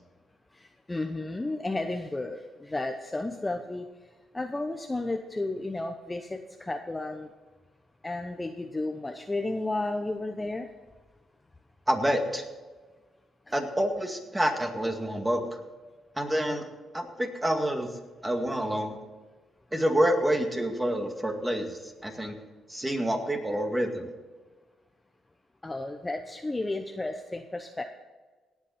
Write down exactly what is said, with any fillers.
Mm-hmm. Edinburgh. That sounds lovely. I've always wanted to, you know, visit Scotland. And did you do much reading while you were there? I bet. I'd always pack at least one book, and then I pick others I went along. It's a great way to follow for places, I think, seeing what people are reading. Oh, that's really interesting perspective.